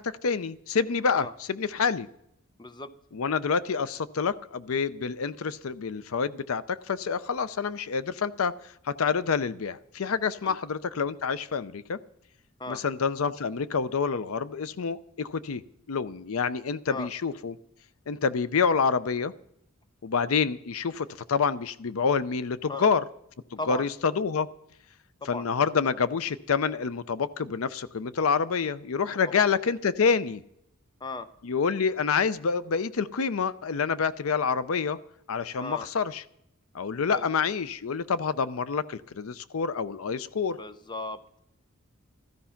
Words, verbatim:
تاني، سيبني بقى اه سيبني في حالي، بالظبط. وانا دلوقتي قسطت لك ب- بالانترست بالفوائد بتاعتك، فخلاص انا مش قادر، فانت هتعرضها للبيع. في حاجه اسمها حضرتك لو انت عايش في امريكا اه مثلا، ده نظام في امريكا ودول الغرب اسمه ايكويتي لون، يعني انت اه بيشوفوا انت بيبيعوا العربيه وبعدين يشوفوا، فطبعا بيش- بيبيعوها لمين؟ اه لتجار، فالتجار طبعا يصطادوها، طبعا فالنهارده ما جابوش الثمن المتبقي بنفس قيمه العربيه، يروح راجع طبعا لك انت تاني اه يقول لي انا عايز بق- بقيه القيمه اللي انا بعت بيها العربيه علشان ما اه اخسرش. اقول له لا بس معيش، يقول لي طب هدمر لك الكريدت سكور او الاي سكور. بالظبط.